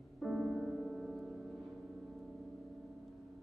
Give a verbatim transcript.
(no speech)